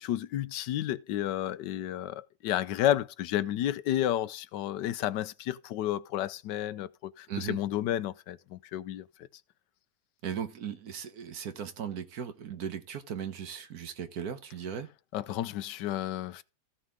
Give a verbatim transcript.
chose utile et heu et heu et agréable parce que j'aime lire et ensu en et ça m'inspire pour, heu, pour la semaine, pour que Mmh c'est mh. mon domaine, en fait, donc heu, oui, en fait. Et donc l c cet instant de lécure de lecture t'amène jus jusqu'à quelle heure, tu dirais? Ah, par contre, je me suis, heu